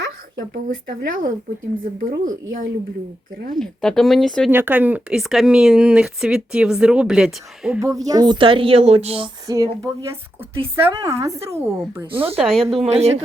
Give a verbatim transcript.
Я повиставляла, потім заберу, я люблю кераміку. Так, а мені сьогодні кам... із камінних цвітів зроблять у тарілочці. Обов'язково. Ти сама зробиш. Ну так, я думаю. Я